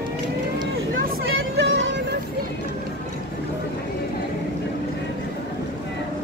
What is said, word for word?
Lo siento, lo siento.